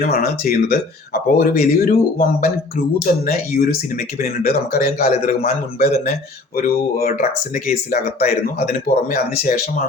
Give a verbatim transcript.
ാണ് ചെയ്യുന്നത്. അപ്പോൾ ഒരു വലിയൊരു വമ്പൻ ക്രൂ തന്നെ ഈ ഒരു സിനിമയ്ക്ക് പിന്നിലുണ്ട്. നമുക്കറിയാം ഖാലിദ് റഹ്മാൻ മുൻപേ തന്നെ ഒരു ഡ്രഗ്സിന്റെ കേസിൽ അകത്തായിരുന്നു. അതിന് പുറമെ അതിനുശേഷമാണ്